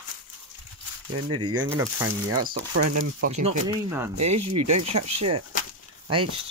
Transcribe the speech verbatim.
You're an idiot. You ain't gonna prank me out. Stop throwing them fucking. It's not me, man. It is you. Don't chat shit. I ain't